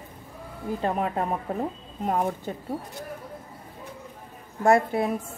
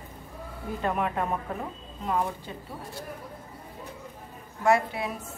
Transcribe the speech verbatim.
ఈ టమాటా మొక్కలు, మామిడి చెట్టు. Bye friends.